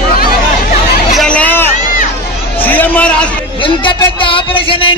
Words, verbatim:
ఇలా సీఎంఆర్ ఎంత పెద్ద ఆపరేషన్